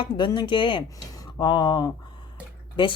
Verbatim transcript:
넣는 게 어, 매실